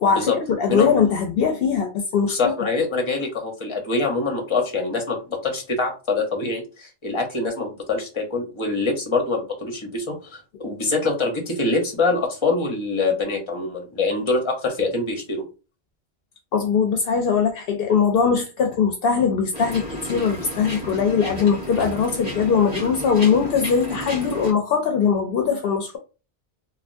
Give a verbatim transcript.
وعلى بالضبط، فكرة الأدوية ما منهم أنت هتبيع فيها، بس صح، ما المشكلة أنا جاي ما أنا جاي لِك أهو، في الأدوية عمومًا ما بتقفش، يعني الناس ما بتبطّلش تتعب، فده طبيعي، الأكل الناس ما بتبطّلش تاكل، واللبس برضه ما بيبطّلوش يلبسوا، وبالذات لو تارجتِ في اللبس بقى الأطفال والبنات عمومًا، لإن دُولة أكتر فئتين بيشتروا. مظبوط. بس عايزة أقول لك حاجة، الموضوع مش فكرة المستهلك بيستهلك كتير ولا بيستهلك قليل، قد ما بتبقى دراسة جدوى مدروسة، وإن أنت إزاي تحجم المخاطر اللي موجودة في المشروع.